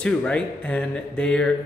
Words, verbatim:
too, right? And they're